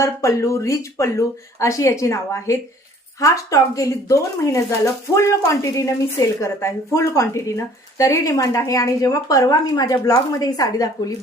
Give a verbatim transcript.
पल्लू, rich पल्लू अशी याची नावं आहेत. हा स्टॉक गेली दोन महिने झालं फुल क्वांटिटीनं मी सेल करत आहे, फुल क्वांटिटीनं, तरी डिमांड आहे. आणि जेव्हा परवा मी माझ्या ब्लॉगमध्ये ही साडी दाखवली